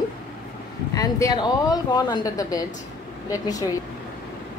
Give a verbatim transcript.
and they are all gone under the bed. Let me show you.